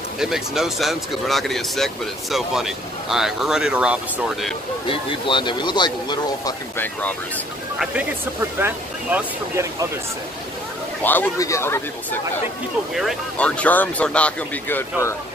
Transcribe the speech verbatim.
It makes no sense because we're not going to get sick, but it's so funny. Alright, we're ready to rob the store, dude. We, we blended. We look like literal fucking bank robbers. I think it's to prevent us from getting others sick. Why would we get other people sick, though? I think people wear it. Our germs are not going to be good no. for...